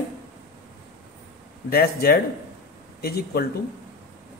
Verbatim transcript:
dash z is equal to